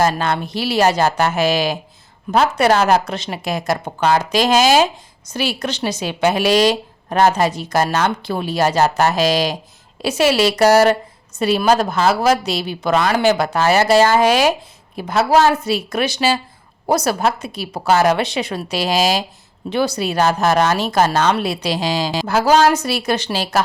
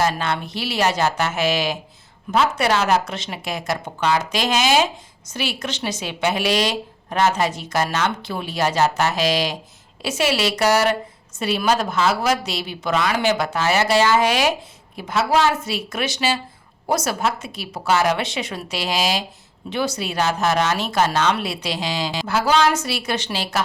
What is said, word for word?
का नाम ही लिया जाता है। भक्त राधा कृष्ण कहकर पुकारते हैं, श्री कृष्ण से पहले राधा जी का नाम क्यों लिया जाता है? इसे लेकर श्रीमद् भागवत देवी पुराण में बताया गया है कि भगवान श्री कृष्ण उस भक्त की पुकार अवश्य सुनते हैं जो श्री राधा रानी का नाम लेते हैं। भगवान श्री कृष्ण ने कहा,